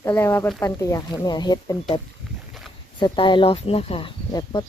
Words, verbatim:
ก็เลยว่าปันปันก็อยากให้แม่เฮ็ดเป็นแบบสไตล์ลอฟนะคะแบบ